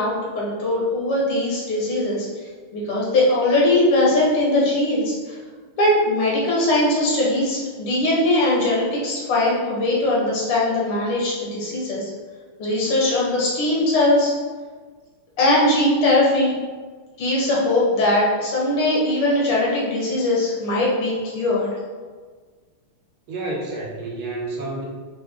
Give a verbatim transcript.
how to control over these diseases because they already present in the genes. But medical sciences studies D N A and genetics find a way to understand and manage the diseases. Research on the stem cells and gene therapy gives a hope that someday even a genetic diseases might be cured. Yeah, exactly. And some